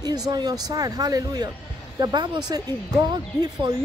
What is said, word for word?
is on your side. Hallelujah. The Bible says if God be for you,